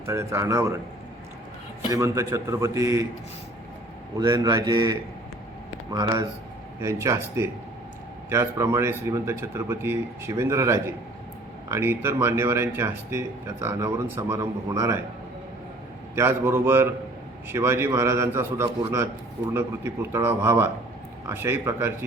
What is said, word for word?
त्याचं अनावरण श्रीमंत छत्रपती उदयनराजे महाराज यांच्या हस्ते, त्याचप्रमाणे श्रीमंत छत्रपती शिवेंद्रराजे आणि इतर मान्यवरांच्या हस्ते त्याचा अनावरण समारंभ होणार आहे। त्याचबरोबर शिवाजी महाराजांचा सुद्धा पूर्ण पूर्णकृती पुतळा व्हावा अशाही प्रकारची